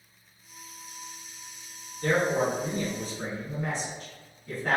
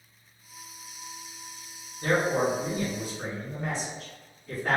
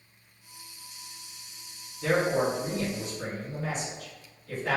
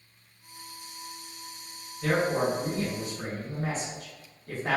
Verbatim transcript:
Therefore, Gideon was bringing the message. If that